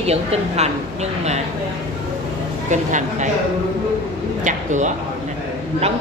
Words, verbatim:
dựng kinh thành, nhưng mà kinh thành phải chặt cửa, đóng